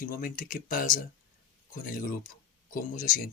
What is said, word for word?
continuamente qué pasa con el grupo, cómo se siente